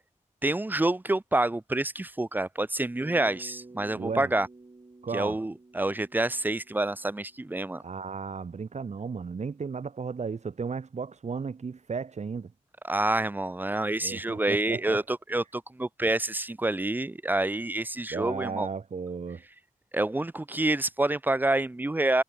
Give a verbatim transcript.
Tem um jogo que eu pago o preço que for, cara. Pode ser mil reais, mas eu vou Ué, pagar. Que é qual? o, é o G T A seis que vai lançar mês que vem, mano. Ah, brinca não, mano. Nem tem nada pra rodar isso. Eu tenho um Xbox One aqui, fat ainda. Ah, irmão, não, esse jogo aí, eu tô, eu tô com o meu P S cinco ali, aí esse jogo, irmão, Ah, pô. é o único que eles podem pagar em mil reais